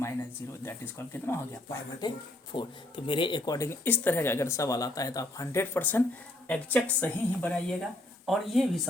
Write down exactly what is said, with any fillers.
Minus zero that is called कितना हो गया पाई बटे फोर। तो मेरे अकॉर्डिंग इस तरह का अगर सवाल आता है तो आप हंड्रेड परसेंट एग्जैक्ट सही ही बनाइएगा और ये भी